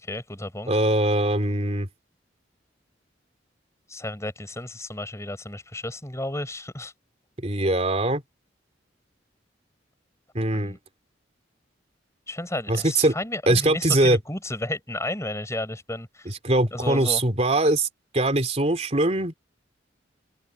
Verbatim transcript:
Okay, guter Punkt. Ähm... Seven Deadly Sins ist zum Beispiel wieder ziemlich beschissen, glaube ich. Ja. Hm. Ich finde es halt, Was gibt's es denn? fallen mir Also ich irgendwie glaube, nicht so viele diese, gute Welten ein, wenn ich ehrlich bin. ich glaube, Also so, Konosuba ist gar nicht so schlimm.